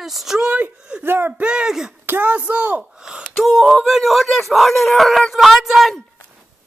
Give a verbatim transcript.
Destroy their big castle to open your dishonor.